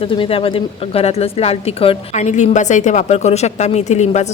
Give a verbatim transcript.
तर तुम्ही त्यामध्ये घरातलंच लाल तिखट आणि लिंबाचा इथे वापर करू शकता. मी इथे लिंबाचा